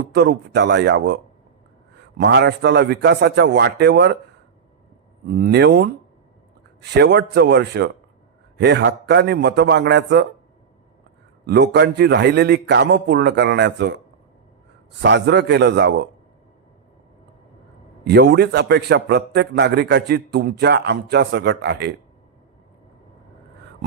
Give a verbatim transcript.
मूर्तरूप त्याला यावं, महाराष्ट्राला विकासाच्या वाटेवर नेऊन शेवटचं वर्ष हे हक्काने मतं मागण्याचं, लोकांची राहिलेली कामं पूर्ण करण्याचं साजरं केलं जावं, एवढीच अपेक्षा प्रत्येक नागरिकाची तुमच्या आमच्या सगट आहे.